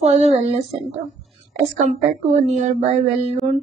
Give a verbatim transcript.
for the wellness center as compared to a nearby well-known